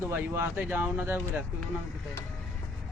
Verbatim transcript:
ਦਵਾਈ ਵਾਸਤੇ ਜਾਂ ਉਹਨਾਂ ਦਾ ਕੋਈ ਰੈਸਕਿਊ ਉਹਨਾਂ ਨੂੰ ਕੀਤਾ